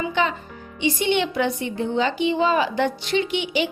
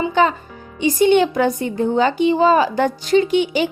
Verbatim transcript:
का इसीलिए प्रसिद्ध हुआ कि वह दक्षिण की एक